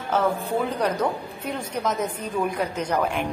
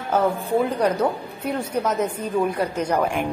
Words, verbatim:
fold कर दो, फिर उसके बाद ऐसे ही रोल करते जाओ एंड